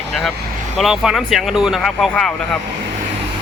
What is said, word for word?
นะครับมาลองฟังน้ำเสียงกันดูนะครับคร่าวๆนะครับ